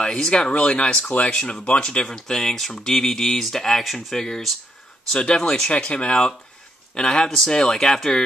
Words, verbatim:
Uh, he's got a really nice collection of a bunch of different things, from D V Ds to action figures. So definitely check him out. And I have to say, like, after